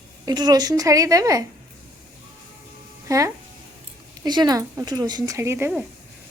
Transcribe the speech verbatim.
একটু রসুন ছাড়িয়ে দেবে? হ্যাঁ কিছু না, একটু রসুন ছাড়িয়ে দেবে?